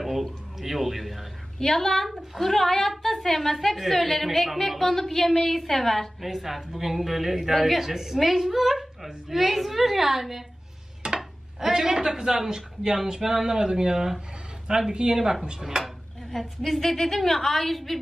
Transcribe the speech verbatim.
O iyi oluyor yani. Yalan. Kuru hayatta sevmez. Hep evet, söylerim. Ekmek, ekmek banıp yemeği sever. Neyse artık bugün böyle idare bugün edeceğiz. Mecbur. Azizliği mecbur olur. Yani. Öyle. Çabuk da kızarmış yanmış. Ben anlamadım ya. Halbuki yeni bakmıştım yani. Evet. Biz de dedim ya A yüz bir